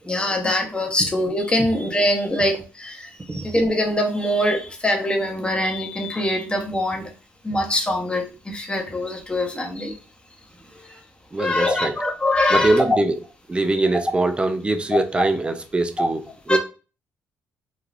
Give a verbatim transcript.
Yeah, that works too. You can bring like you can become the more family member and you can create the bond much stronger if you are closer to your family. Well, that's right. But you know, living, living in a small town gives you a time and space to grow.